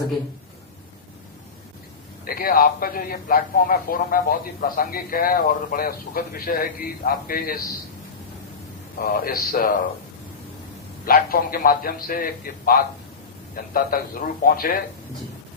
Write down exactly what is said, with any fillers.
देखिए, आपका जो ये प्लेटफॉर्म है, फोरम है, बहुत ही प्रासंगिक है और बड़े सुखद विषय है कि आपके इस इस प्लेटफॉर्म के माध्यम से एक बात जनता तक जरूर पहुंचे